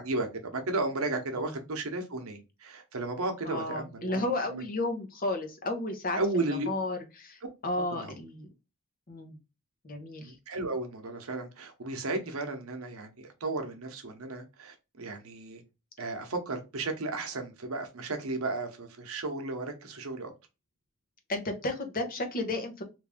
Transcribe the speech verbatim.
عجيبة كده، وبعد كده أقوم راجع كده واخد دُش دافي ونايم، فلمّا باقعد كده آه، وأتأمل اللي هو وأقول أول من يوم خالص، أول ساعات في أول اليو النهار، أول آه النهار. ال إمم، جميل. إمم، حلو أوي الموضوع ده فعلًا، وبيساعدني فعلًا إن أنا يعني أطوّر من نفسي وإن أنا يعني آآ أفكّر بشكل أحسن في بقى في مشاكلي بقى في في الشغل وأركّز في شغلي أكتر. أنت بتاخد ده بشكل دائم في